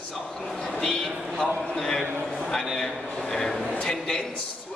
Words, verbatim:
Sachen, die haben ähm, eine ähm, Tendenz zu